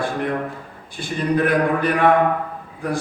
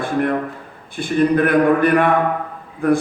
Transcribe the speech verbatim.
하시며 지식인들의 논리나